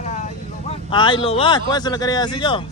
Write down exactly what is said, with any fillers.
Ay, lo vasco, eso lo quería decir yo.